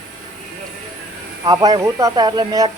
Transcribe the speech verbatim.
આ ભાઈ સૂતા હતા એટલે મેં એક